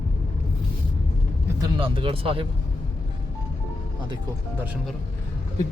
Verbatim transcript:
ਇੱਧਰ ਆਨੰਦਗੜ੍ਹ ਸਾਹਿਬ ਆ ਦੇਖੋ, ਦਰਸ਼ਨ ਕਰੋ।